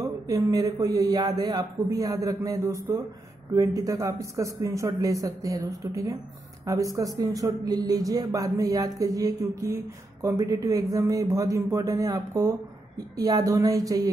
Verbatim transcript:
तो मेरे को ये याद है, आपको भी याद रखना है दोस्तों। ट्वेंटी तक आप इसका स्क्रीनशॉट ले सकते हैं दोस्तों, ठीक है। आप इसका स्क्रीनशॉट ले लीजिए, बाद में याद कीजिए, क्योंकि कॉम्पिटिटिव एग्जाम में बहुत इंपॉर्टेंट है, आपको याद होना ही चाहिए।